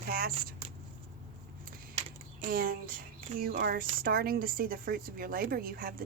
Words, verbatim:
past. And you are starting to see the fruits of your labor. You have the